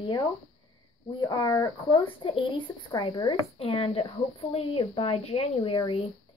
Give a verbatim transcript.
video. We are close to eighty subscribers, and hopefully by January